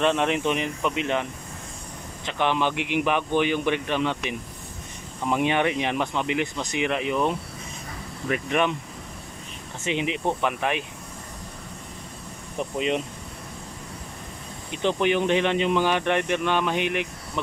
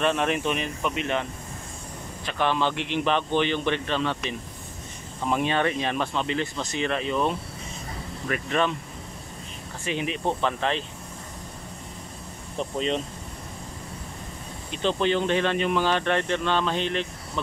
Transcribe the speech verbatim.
na rin ito ng pabilan, tsaka magiging bago yung brake drum natin. Ang mangyari niyan, mas mabilis masira yung brake drum kasi hindi po pantay. Ito po yun. Ito po yung dahilan yung mga driver na mahilig mag